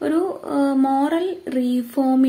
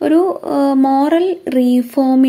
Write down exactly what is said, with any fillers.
ഒരു moral reforming